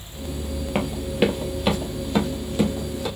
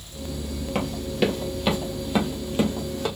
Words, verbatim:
(no speech)